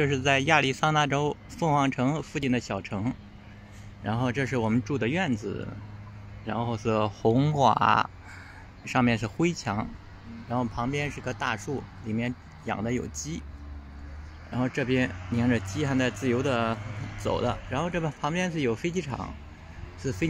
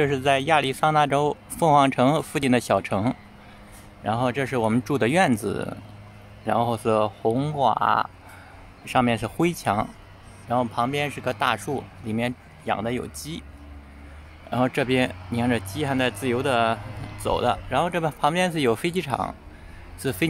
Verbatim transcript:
这是在亚利桑那州凤凰城附近的小城，然后这是我们住的院子，然后是红瓦，上面是灰墙，然后旁边是棵大树，里面养的有鸡，然后这边你看这鸡还在自由的走的，然后这边旁边是有飞机场，是飞。